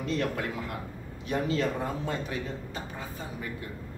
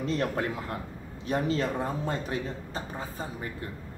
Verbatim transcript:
Ini yang paling mahal. Yang ni yang ramai trainer tak perasan mereka.